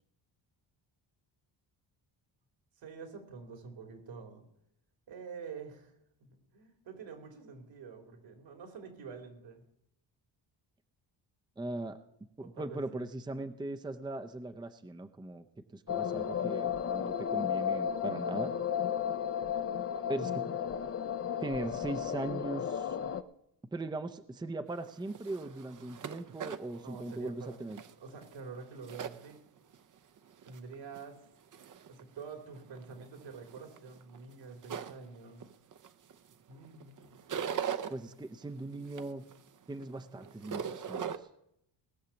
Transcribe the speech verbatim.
Sí, esa pregunta es un poquito... eh, no tiene mucho sentido porque no, no son equivalentes. Ah, O pu- tal pu- vez pero sí. precisamente esa es la, esa es la gracia, ¿no? Como que tú escojas algo que no te conviene para nada. Pero es que tener seis años, pero digamos, ¿sería para siempre o durante un tiempo o No, simplemente sería vuelves a para... tener? O sea, claro, ahora que lo veo así, tendrías... O sea, todos tus pensamientos y recuerdos serían un niño de seis años. Mm. Pues es que siendo un niño tienes bastantes limitaciones.